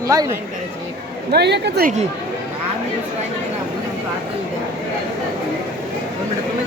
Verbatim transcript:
line नाही एकच आहे की